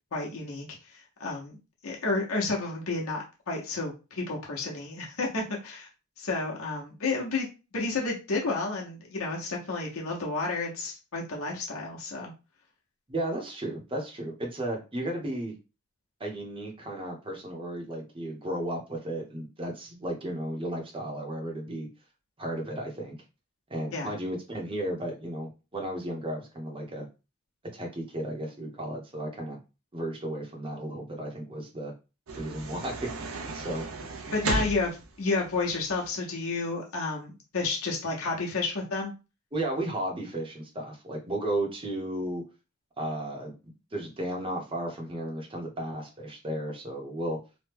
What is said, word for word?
quite unique, um, or, or some of them being not quite so people person-y. So, um, it, but, but he said they did well, and you know, it's definitely, if you love the water, it's quite the lifestyle. So, Yeah, that's true. That's true. It's a you got to be a unique kind of person, or like you grow up with it, and that's like you know your lifestyle or whatever to be part of it. I think. And yeah, mind you, it's been here, but you know, when I was younger, I was kind of like a a techie kid, I guess you would call it. So I kind of verged away from that a little bit. I think was the reason why. So but now you have you have boys yourself. So do you um, fish just like hobby fish with them? well, yeah, we hobby fish and stuff. Like we'll go to uh there's a dam not far from here and there's tons of bass fish there. So we'll